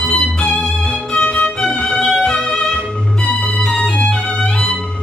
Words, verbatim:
(no speech)